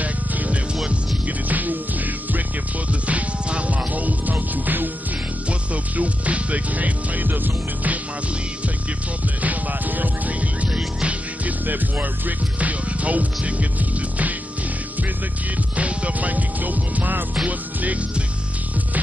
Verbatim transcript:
back in that what you get it through. Wrecking for the sixth time, my hoes thought you knew. What's up, dude? If they can't pay the known as M I C, take it from the L I L K E K E. It's that boy Rick, yeah, old chicken to the dick. Finna get on the mic and go for mine, what's next?